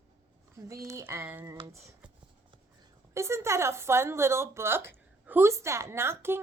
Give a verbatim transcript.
The end. Isn't that a fun little book? Who's that knocking?